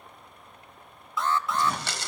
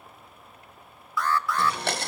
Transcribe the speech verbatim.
(no speech)